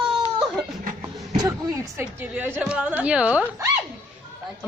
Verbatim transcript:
Çok mu yüksek geliyor acaba? Yok.